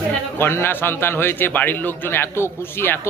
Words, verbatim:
কন্যা সন্তান হয়েছে, বাড়ির লোকজন এত খুশি, এত